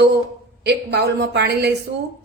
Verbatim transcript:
તો એક બાઉલમાં પાણી લઈશું,